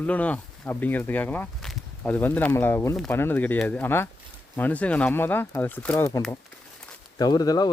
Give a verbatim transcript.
சொல்லணும் அப்படிங்கிறதுக்காகலாம் அது வந்து நம்மளை ஒன்றும் பண்ணினது கிடையாது. ஆனால் மனுஷங்க நம்ம தான் அதை சித்திரவதை பண்ணுறோம். தவறுதலாக